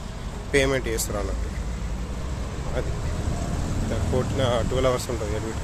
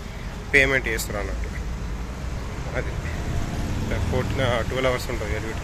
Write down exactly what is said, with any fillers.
Payment చేస్తారు అన్నట్టు. అది ఫోర్టీన్ ట్వెల్వ్ అవర్స్ ఉంటుంది డ్యూటీ.